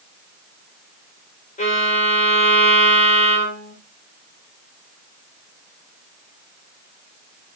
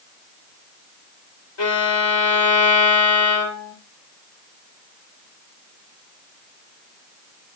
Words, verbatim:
(no speech)